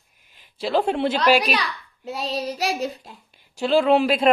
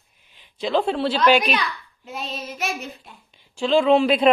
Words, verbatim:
चलो फिर मुझे पैकेज, चलो रूम बिखरा